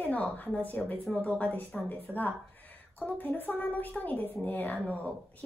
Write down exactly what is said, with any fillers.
の話を別の動画でしたんですが、このペルソナの人にですね、あの